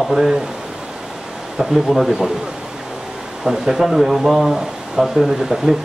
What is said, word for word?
આપણે તકલીફો નથી પડી, પણ સેકન્ડ વેવમાં ખાસ કરીને જે તકલીફ